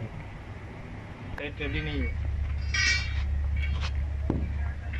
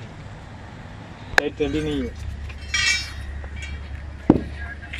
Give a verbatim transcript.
Side twenty नहीं है।